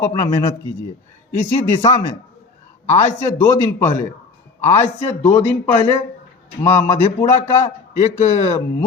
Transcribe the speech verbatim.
अपना मेहनत कीजिए। इसी दिशा में आज से दो दिन पहले आज से दो दिन पहले मधेपुरा का एक